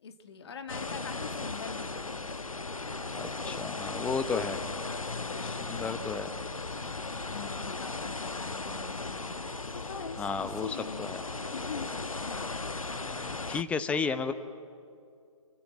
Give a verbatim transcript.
इसलिए और अमेरिका काफ़ी सुंदर भी है। अच्छा हाँ वो तो है, सुंदर तो है। मौसम का बरकरार रहना तो हाँ वो सब तो है। हाँ। ठीक है, सही है। मेरे को